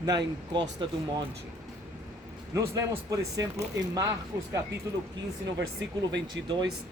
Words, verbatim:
na encosta do monte. Nós lemos, por exemplo, em Marcos capítulo quinze, no versículo vinte e dois,